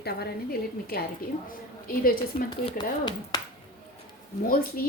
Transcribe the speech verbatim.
Tower అనేది let me clarity. ఇది వచ్చేసి మనకు ఇక్కడ మోస్ట్లీ